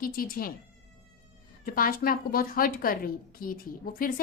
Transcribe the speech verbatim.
की चीजें जो पास्ट में आपको बहुत हर्ट कर रही की थी वो फिर से